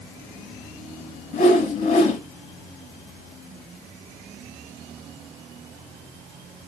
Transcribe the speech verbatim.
(no speech)